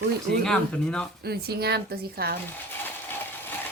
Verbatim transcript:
อุ้ยสีงามตัวนี้เนาะอือสีงามตัวสีขาวนี่